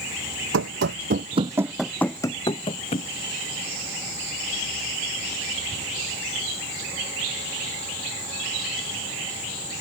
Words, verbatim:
(no speech)